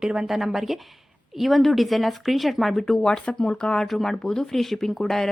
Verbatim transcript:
ಕೊಟ್ಟಿರುವಂಥ ನಂಬರ್ಗೆ ಈ ಒಂದು ಡಿಸೈನ್ನ ಸ್ಕ್ರೀನ್ಶಾಟ್ ಮಾಡಿಬಿಟ್ಟು ವಾಟ್ಸಪ್ ಮೂಲಕ ಆರ್ಡ್ರ್ ಮಾಡ್ಬೋದು. ಫ್ರೀ ಶಿಪ್ಪಿಂಗ್ ಕೂಡ ಇರುತ್ತೆ.